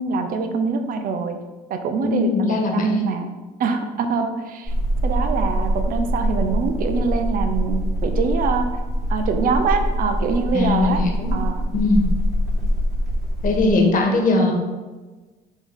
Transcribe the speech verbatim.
Làm cho bên công ty nước ngoài rồi và cũng mới đi được Ừm, tầm ra một là năm thôi vậy. mà. Ờ, ờ, sau đó là một năm sau thì mình muốn, kiểu như, lên làm vị trí, ơ, ờ, trưởng nhóm á, ờ, kiểu như leader À, mình á, hiểu. ờ. Ừm. Vậy thì hiện tại bây giờ